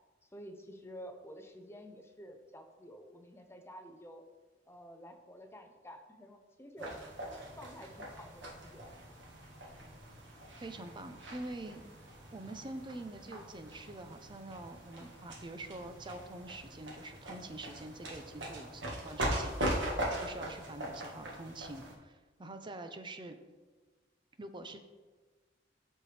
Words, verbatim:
所以其实我的时间也是比较自由，我每天在家里就呃来活的干一干，然后其实这种状态挺好的，我觉得非常棒，因为我们相对应的就减去了好像要我们啊，比如说交通时间，就是通勤时间，这个已经就已经超出不需要去烦恼消耗通勤，然后再来就是如果是